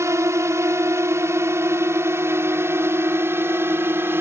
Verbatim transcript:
(no speech)